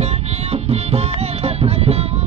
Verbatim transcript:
(no speech)